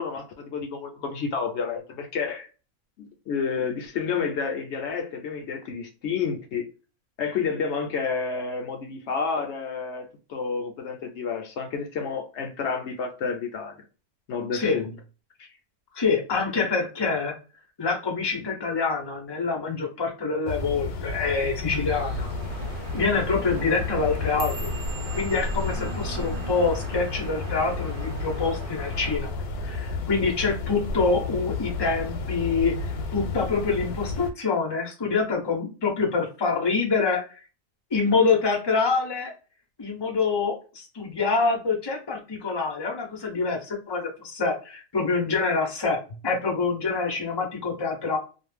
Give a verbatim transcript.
un altro tipo di comicità ovviamente, perché eh, distinguiamo i, i dialetti, abbiamo i dialetti distinti e quindi abbiamo anche modi di fare, tutto completamente diverso, anche se siamo entrambi parte dell'Italia, nord e sì. sud. Sì, anche perché la comicità italiana nella maggior parte delle volte è siciliana, viene proprio diretta dal teatro, quindi è come se fossero un po' sketch del teatro proposti nel cinema, quindi c'è tutto un, i tempi, tutta proprio l'impostazione studiata con, proprio per far ridere in modo teatrale, in modo studiato, cioè particolare, è una cosa diversa, è come se fosse proprio un genere a sé, è proprio un genere cinematico teatrale,